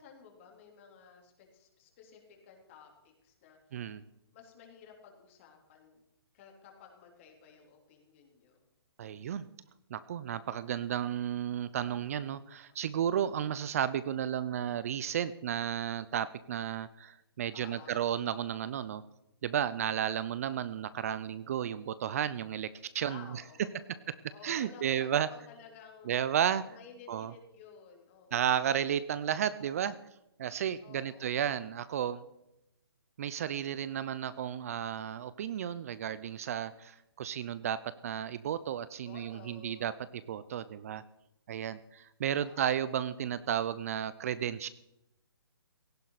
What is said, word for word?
Saan mo ba may mga spec specific kang topics na Hmm. mas mahirap pag-usapan ka kapag magkaiba yung opinyon niyo? Ayun, naku napakagandang tanong niyan 'no. Siguro ang masasabi ko na lang na recent na topic na medyo Oo. nagkaroon ako ng ano 'no, 'di ba naalala mo naman nung nakaraang linggo yung botohan, yung eleksyon. Wow! Oo, 'di naku, ba? talagang 'Di ba? Oh. mainit-init yun, oo. Nakaka-relate ang lahat 'di ba? Kasi ganito Oo. 'yan, ako may sarili rin naman akong, ah, opinyon regarding sa kung sino dapat na iboto at sino yung hindi Oo. dapat iboto 'di ba? Ayan, meron tayo bang tinatawag na credential